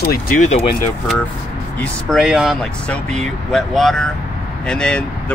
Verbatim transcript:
do the window perf, you spray on like soapy wet water, and then the